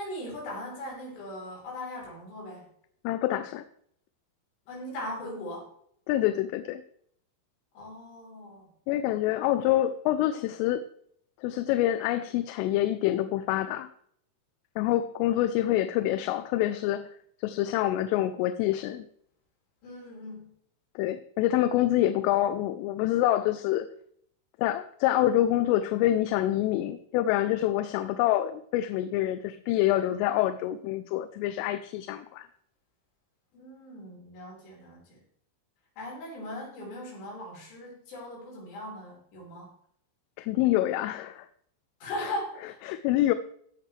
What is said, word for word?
那你以后打算在那个澳大利亚找工作呗？啊，不打算。啊，你打算回国？对对对对对。哦。因为感觉澳洲，澳洲其实就是这边 I T 产业一点都不发达，然后工作机会也特别少，特别是就是像我们这种国际生。嗯嗯。对，而且他们工资也不高，我我不知道，就是在在澳洲工作，除非你想移民，要不然就是我想不到为什么一个人就是毕业要留在澳洲工作，特别是 I T 相关。嗯，了解了解。哎，那你们有没有什么老师教的不怎么样的？有吗？肯定有呀，肯定有。